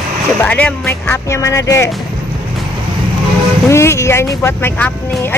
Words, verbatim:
Coba deh make upnya mana deh. Wih, iya ini buat make up nih.